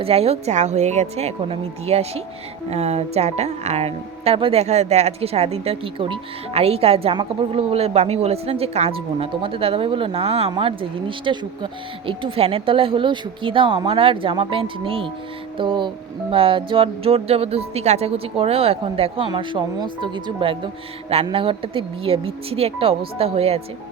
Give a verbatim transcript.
যাই হোক, চা হয়ে গেছে, এখন আমি দিয়ে আসি চাটা, আর তারপর দেখা আজকে সারাদিনটা কী করি। আর এই কাজ জামা কাপড়গুলো বলে আমি বলেছিলাম যে কাচবো না, তোমাদের দাদাভাই বললো না আমার যে জিনিসটা শুক একটু ফ্যানের তলায় হলেও শুকিয়ে দাও, আমার আর জামা প্যান্ট নেই। তো জোর জোর জবরদস্তি কাচাকুচি করেও এখন দেখো আমার সমস্ত কিছু একদম রান্নাঘরটাতে বিচ্ছিরি একটা অবস্থা হয়ে আছে।